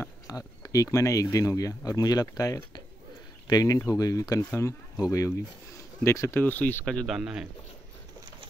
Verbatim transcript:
एक महीना एक दिन हो गया और मुझे लगता है प्रेग्नेंट हो गई होगी, कंफर्म हो गई होगी। देख सकते हो दोस्तों इसका जो दाना है